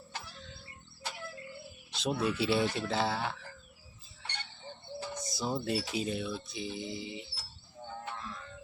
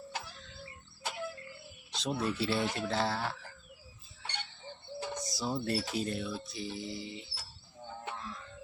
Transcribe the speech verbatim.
શું દેખી રહ્યો છે બેટા? શું દેખી રહ્યો છે?